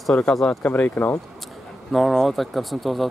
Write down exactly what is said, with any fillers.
To dokázal hnedka breaknout? No, no, tak kam jsem to vzal